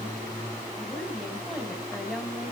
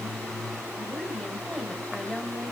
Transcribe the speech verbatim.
Brilliant employment for a young lady.